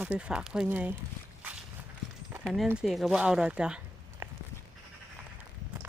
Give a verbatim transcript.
เอาไปฝากพ่อใหญ่ถ้าแน่นเสียก็บ่เอาดอกจ้ะ